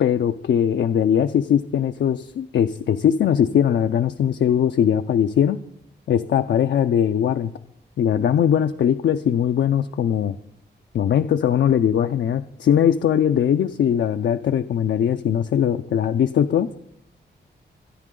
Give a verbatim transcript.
pero que en realidad sí existen esos, es- existen o existieron, la verdad no estoy muy seguro si ya fallecieron, esta pareja de Warren. Y la verdad muy buenas películas y muy buenos como momentos a uno le llegó a generar. Sí me he visto varios de ellos y la verdad te recomendaría, si no se lo, te las has visto todas,